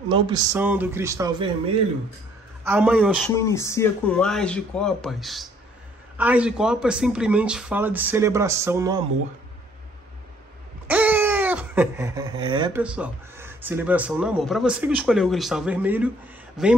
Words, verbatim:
Na opção do cristal vermelho, a Mãe Oxum inicia com Ás de Copas. Ás de Copas simplesmente fala de celebração no amor. É, é pessoal, celebração no amor. Para você que escolheu o cristal vermelho, vem